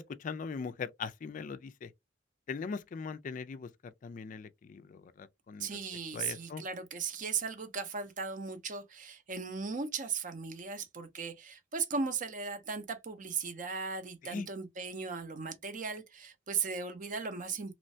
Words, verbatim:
escuchando a mi mujer, así me lo dice. Tenemos que mantener y buscar también el equilibrio, ¿verdad? Con respecto Sí, a sí, eso. claro que sí, es algo que ha faltado mucho en muchas familias porque, pues, como se le da tanta publicidad y Sí. tanto empeño a lo material, pues, se olvida lo más im